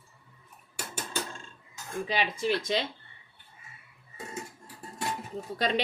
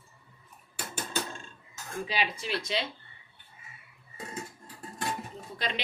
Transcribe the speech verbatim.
നമുക്ക് അടച്ച് വെച്ച് കുക്കറിൻ്റെ